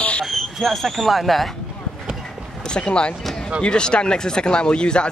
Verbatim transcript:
See that second line there? The second line? You just stand next to the second line, we'll use that as